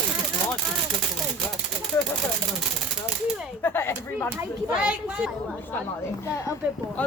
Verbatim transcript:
Every month. Wait, wait. A bit boring.